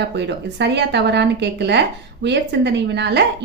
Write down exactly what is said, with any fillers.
போயிடும். இது சரியா தவறான்னு கேட்கல, உயர் சிந்தனை வினால